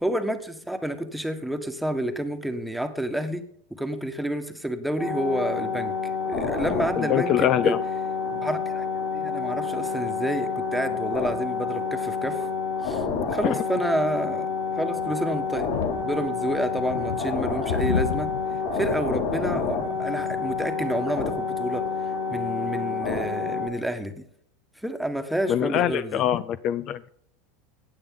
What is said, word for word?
هو الماتش الصعب انا كنت شايف الماتش الصعب اللي كان ممكن يعطل الاهلي وكان ممكن يخلي بيراميدز يكسب الدوري هو البنك. لما عدى البنك البنك الاهلي ب- آه. بحركه عجيبة، انا ما اعرفش اصلا ازاي كنت قاعد والله العظيم بضرب كف في كف. خلاص فانا خلاص كل سنه وانت طيب. بيراميدز وقع طبعا ماتشين ما لهمش اي لازمه. فرقه وربنا انا متاكد ان عمرها ما تاخد بطوله من من آه، من الاهلي دي. فرقه ما فيهاش من خالص الاهلي بيراميدز دي. اه، لكن